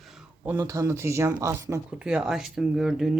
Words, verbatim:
Onu tanıtacağım. Aslında kutuyu açtım gördüğünüz